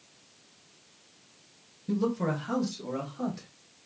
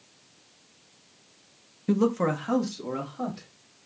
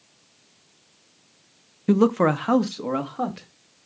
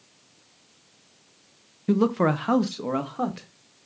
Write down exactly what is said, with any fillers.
To look for a house or a hut.